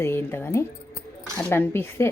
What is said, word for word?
ఏంటో కానీ అట్లా అనిపిస్తే